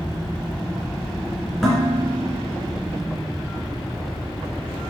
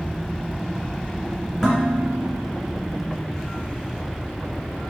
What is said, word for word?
(no speech)